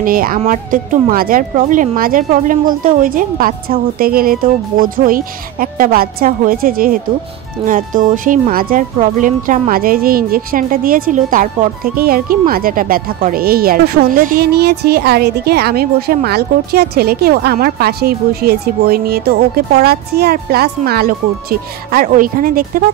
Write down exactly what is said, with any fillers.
মানে আমার তো একটু মাজার প্রবলেম মাজার প্রবলেম বলতে ওই যে বাচ্চা হতে গেলে তো বোঝোই, একটা বাচ্চা হয়েছে যেহেতু, তো সেই মাজার প্রবলেমটা, মাজায় যে ইঞ্জেকশনটা দিয়েছিল তারপর থেকেই আর কি মাজাটা ব্যথা করে এই আর। সন্ধে দিয়ে নিয়েছি আর এদিকে আমি বসে মাল করছি আর ছেলেকেও আমার পাশেই বসিয়েছি বই নিয়ে, তো ওকে পড়াচ্ছি আর প্লাস মালও করছি। আর ওইখানে দেখতে পাচ্ছি